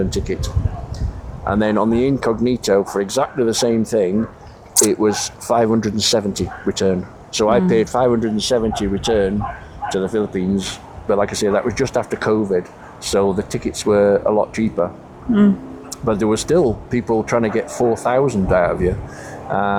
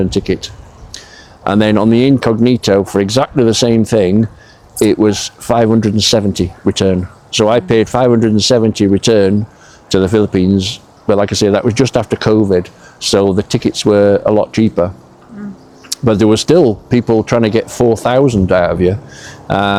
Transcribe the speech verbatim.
ticket. And then on the Incognito, for exactly the same thing, it was five hundred seventy return. So mm. I paid five hundred seventy return to the Philippines, but like I say, that was just after COVID, so the tickets were a lot cheaper. Mm. But there were still people trying to get four thousand out of you. Uh,